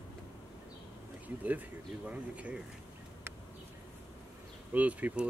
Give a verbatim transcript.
Like, you live here, dude. Why don't you care? Or those people